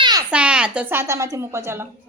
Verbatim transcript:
સાત. તો સાત આમાંથી મૂકો ચાલો.